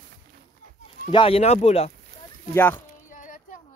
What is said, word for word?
Regarde, il y en a un beau là. Regarde.